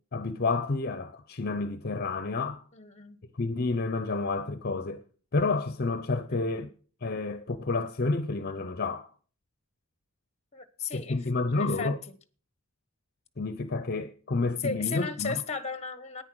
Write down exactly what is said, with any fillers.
abituati alla cucina mediterranea Mm, e quindi noi mangiamo altre cose, però ci sono certe eh, popolazioni che li mangiano già mm. e Sì, se li in mangiano loro effetti. significa che Se, se non commestibilità c'è sono. stata una, una